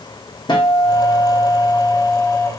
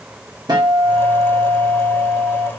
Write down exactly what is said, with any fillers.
(no speech)